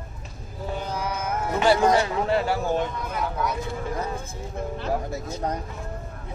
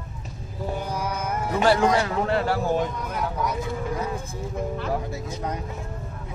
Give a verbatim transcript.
Lúc này lúc này lúc này đang ngồi, lúc này đang ngồi. Đó, để kia này.